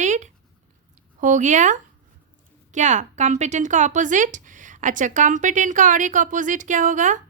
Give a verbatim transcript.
हो गया क्या? कॉम्पिटेंट का ऑपोजिट। अच्छा, कॉम्पिटेंट का और एक ऑपोजिट क्या होगा?